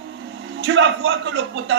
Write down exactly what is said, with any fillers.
Tu vas voir que le potentiel